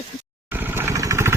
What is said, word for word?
(no speech)